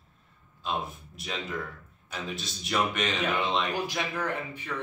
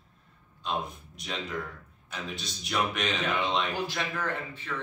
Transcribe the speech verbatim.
of gender, and they just jump in and yeah. they're like, well, gender and pure